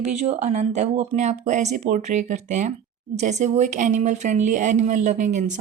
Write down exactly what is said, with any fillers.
भी जो अनंत है वो अपने आप को ऐसे पोर्ट्रे करते हैं जैसे वो एक एनिमल फ्रेंडली एनिमल लविंग इंसान।